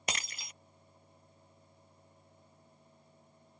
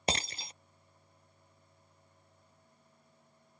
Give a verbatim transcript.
(no speech)